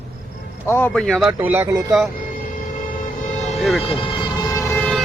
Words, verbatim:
ਆਹ ਭਈਆਂ ਦਾ ਟੋਲਾ ਖਲੋਤਾ, ਇਹ ਵੇਖੋ।